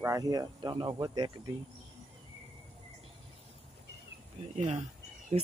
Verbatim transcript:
right here. Don't know what that could be. But yeah.